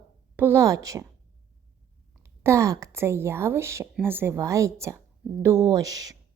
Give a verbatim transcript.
плаче. Так, це явище називається дощ.